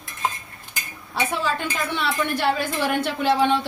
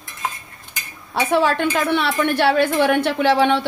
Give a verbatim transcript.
असं वाटण काढून आपण ज्या वेळेस वरणच्या कुल्या बनवतो